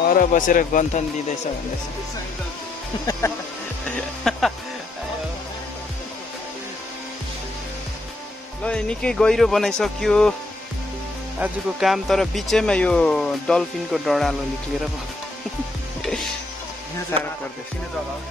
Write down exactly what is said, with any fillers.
घर बसेर गन्थन दिँदैछ भन्दैछ ल निकै गहिरो बनाइसक्यो आजको काम तर बिचैमा यो डल्फिनको डडालो निक्लेर साह्रो पर्दैछ।